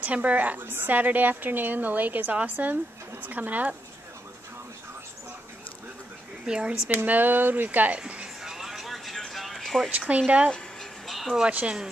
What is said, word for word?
September Saturday afternoon. The lake is awesome. It's coming up. The yard has been mowed. We've got porch cleaned up. We're watching